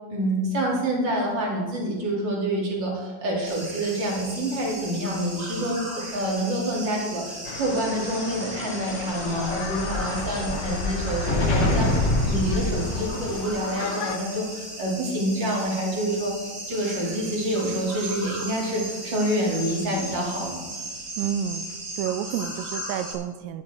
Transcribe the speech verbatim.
嗯，像现在的话，你自己就是说对于这个，呃，手机的这样的心态是怎么样的？你是说更呃，能够更加这个客观地、中立地看待它了吗？而不是好像像以前那种，就是好像你离了手机就特别无聊呀，就好像就，呃，不行这样的，还是就是说这个手机其实有时候确实也应该是稍微远离一下比较好呢？嗯，对，我可能就是在中间。